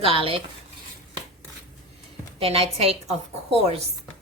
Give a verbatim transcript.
garlic. Then I take, of course,